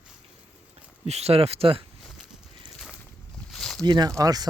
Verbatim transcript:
Üst tarafta yine arsa